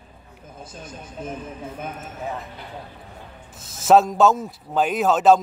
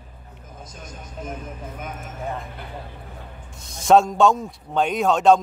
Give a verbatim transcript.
Sân bóng Mỹ Hội Đồng